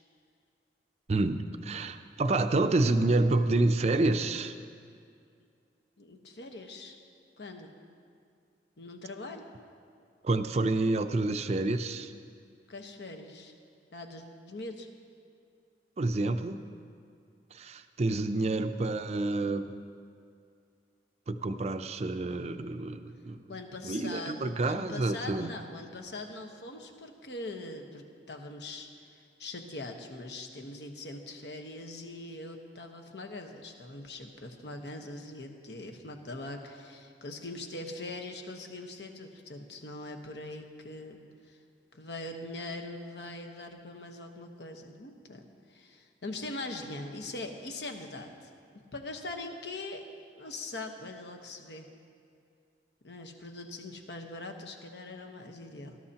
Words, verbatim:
Hum. Opa, então tens o dinheiro para poder ir de férias? De férias? Quando? Não trabalho? Quando forem a altura das férias? Quais férias? Ah, dos, dos medos? Por exemplo, tens o dinheiro para, para comprares O ano eh, comida cá para passado, o ano casa, passado tu- não, o ano passado não fomos porque, porque estávamos chateados, mas temos ido sempre de férias e eu estava a fumar ganzas, estávamos sempre a fumar ganzas e a, ter, a fumar tabaco, conseguimos ter férias, conseguimos ter tudo, portanto não é por aí que, que vai o dinheiro, vai dar para mais alguma coisa, não tem. Vamos ter mais dinheiro, isso é, isso é verdade. Para gastar em quê? Não se sabe, olha lá que se vê. Não é? Os produtos mais baratos, se calhar, era o mais ideal.